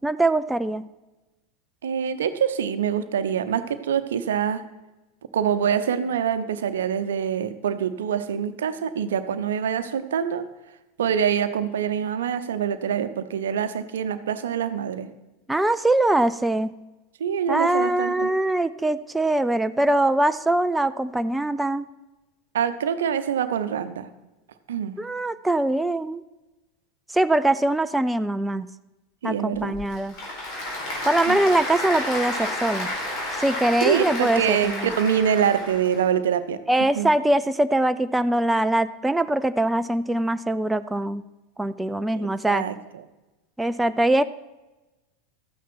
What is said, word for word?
¿No te gustaría? Eh, de hecho, sí, me gustaría. Más que todo, quizás, como voy a ser nueva, empezaría desde por YouTube, así en mi casa, y ya cuando me vaya soltando, podría ir a acompañar a mi mamá a hacer bailoterapia, porque ella la hace aquí en la Plaza de las Madres. Ah, sí lo hace. Sí, ella lo hace bastante. Ay, qué chévere. Pero va sola, acompañada. Ah, creo que a veces va con Randa. Ah, está bien. Sí, porque así uno se anima más, Sí, es verdad. acompañada. Por lo menos en la casa lo podía hacer sola. Si queréis, le Sí, puede decir a tu porque que mamá. domine el arte de la bailoterapia. Exacto, y así se te va quitando la, la pena porque te vas a sentir más segura con, contigo mismo. O sea, Exacto. exacto. Y es